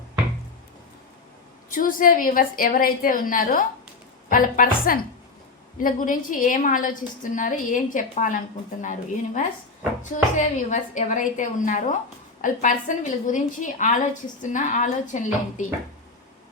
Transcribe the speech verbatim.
చూసే వ్యూవర్స్ ఎవరైతే ఉన్నారో వాళ్ళ పర్సన్ వీళ్ళ గురించి ఏం ఆలోచిస్తున్నారు, ఏం చెప్పాలనుకుంటున్నారు యూనివర్స్. చూసే వ్యూవర్స్ ఎవరైతే ఉన్నారో వాళ్ళ పర్సన్ వీళ్ళ గురించి ఆలోచిస్తున్న ఆలోచనలు ఏంటి?